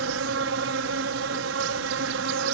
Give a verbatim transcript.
(no speech)